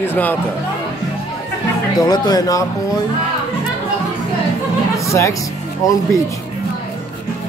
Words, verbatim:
Znáte. Tohle to je nápoj Sex on Beach.